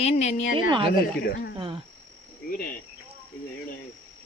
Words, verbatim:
ಏನು ನೆನೆಯಲ್ಲ.